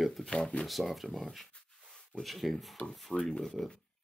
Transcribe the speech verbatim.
get the copy of Softimage, which came for free with it.